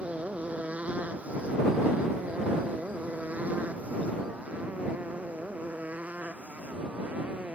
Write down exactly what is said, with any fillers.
(no speech)